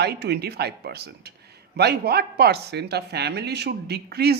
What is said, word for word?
by twenty-five percent. By what percent a family should decrease